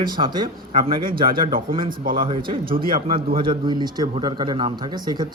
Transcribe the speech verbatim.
এর সাথে আপনাকে যা যা ডকুমেন্টস বলা হয়েছে, যদি আপনার দু হাজার দুই লিস্টে ভোটার কার্ডে নাম থাকে সেক্ষেত্রে